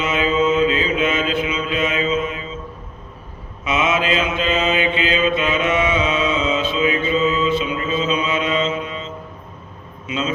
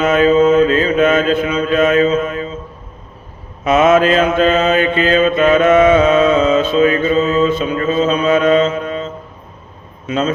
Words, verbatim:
ਦੇਵ ਜਸ਼ਨ ਉਪਜਾਇਓ ਆਦਿ ਅੰਤ ਏਕੇ ਅਵਤਾਰਾ ਸੋਈ ਗੁਰੂ ਸਮਝੋ ਹਮਾਰਾ।